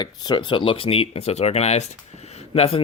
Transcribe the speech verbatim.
like so, so it looks neat and so it's organized. Nothing